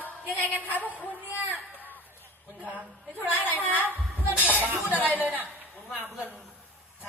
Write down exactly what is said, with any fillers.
ยังไงกันคะพวกคุณเนี่ยคุณครับเป็นธุระอะไรคะเพื่อนไม่พูดอะไรเลยน่ะผมมาเพื่อน